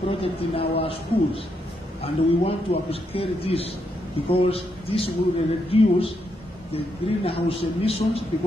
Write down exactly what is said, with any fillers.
project in our schools, and we want to upscale this because this will reduce the greenhouse emissions. Because